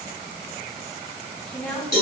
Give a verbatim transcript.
She now